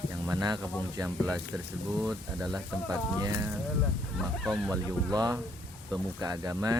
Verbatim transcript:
yang mana kampung Cihampelas tersebut adalah tempatnya Maqam Waliullah, pemuka agama